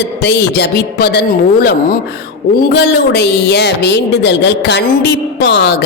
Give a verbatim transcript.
ஜபிப்பதன் மூலம் உங்களுடைய வேண்டுதல்கள் கண்டிப்பாக